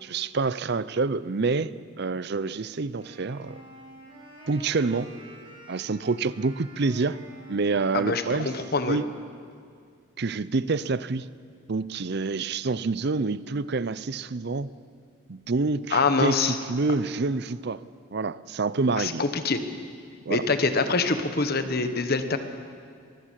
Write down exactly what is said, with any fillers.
Je me suis pas inscrit à un club, mais euh, je, j'essaye d'en faire euh, ponctuellement. Euh, ça me procure beaucoup de plaisir, mais euh, ah bah, je problème, comprends, oui. que je déteste la pluie. Donc euh, je suis dans une zone où il pleut quand même assez souvent. Donc ah, dès qu'il pleut, je ne joue pas. Voilà, c'est un peu ma règle. C'est compliqué. Voilà. Mais t'inquiète, après je te proposerai des, des altas.